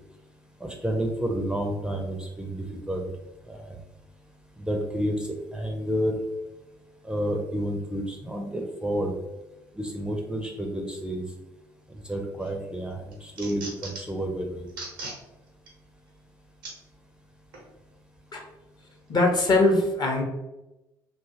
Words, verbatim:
Uh, standing for a long time, it's been difficult, and that creates anger, uh, even though it's not their fault. This emotional struggle says inside quietly and it slowly becomes overwhelming. That self anger